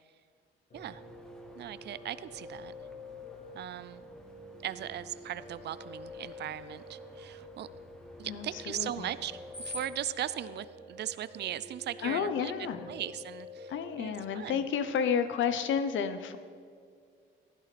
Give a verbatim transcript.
Yeah. No, I could I could see that. Um, as a, as part of the welcoming environment. Well, yeah, thank you so Absolutely. much for discussing with this with me. It seems like you're in Oh, a really good yeah. place and I it's am. And fun. thank you for your questions and